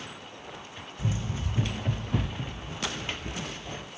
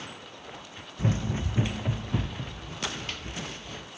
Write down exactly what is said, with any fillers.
(no speech)